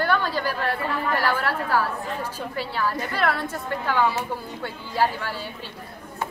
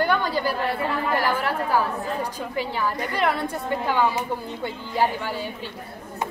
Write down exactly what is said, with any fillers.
Sapevamo di aver comunque lavorato tanto per ci impegnare, però non ci aspettavamo comunque di arrivare prima.